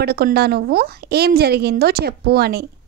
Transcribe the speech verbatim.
భయపడకుండా నువ్వు ఏం జరిగిందో చెప్పు అని.